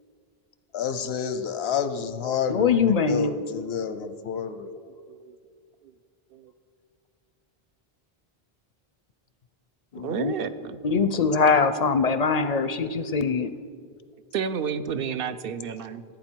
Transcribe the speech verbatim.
I say it's the opposite hard what you making? To be able to afford it. What? You too high or something, babe. I ain't heard shit you said. Tell me when you put it in iTunes your name.